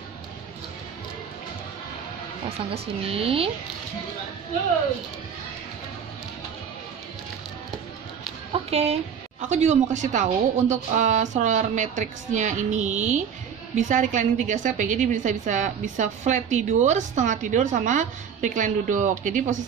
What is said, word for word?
Pasang ke sini. Oke. Okay. Aku juga mau kasih tahu untuk uh, stroller matrixnya ini bisa reclining tiga step ya. Jadi bisa bisa bisa flat tidur, setengah tidur sama recline duduk. Jadi posisi